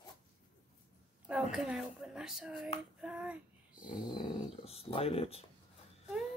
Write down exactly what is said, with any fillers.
How can I open that side? Mm, just slide it.